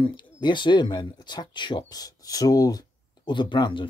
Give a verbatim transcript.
The S A men attacked shops that sold other brands and